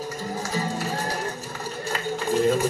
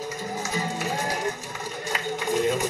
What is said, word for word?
We have